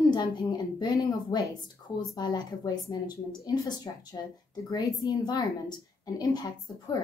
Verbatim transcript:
Dumping and burning of waste caused by lack of waste management infrastructure degrades the environment and impacts the poor